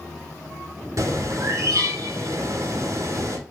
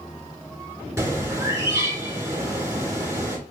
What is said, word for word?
(no speech)